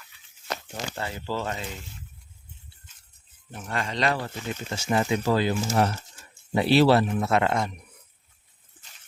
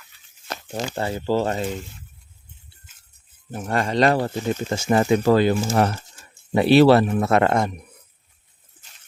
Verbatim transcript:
Ito, tayo po ay nanghahalaw at pinipitas natin po yung mga naiwan ng nakaraan.